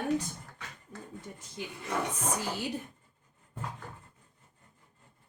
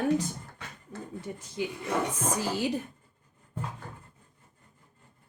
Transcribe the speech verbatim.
And let me detach seed.